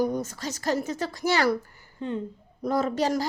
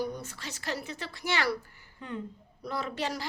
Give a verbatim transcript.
suka-suka itu tuh kenyang. Hmm. Luar biasa